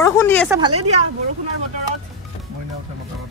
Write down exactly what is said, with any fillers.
বৰষুণ দি আছে ভালে দিয়া বৰষুণৰ বতৰত